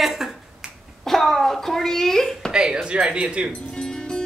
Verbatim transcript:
Oh, corny. Hey, that was your idea too.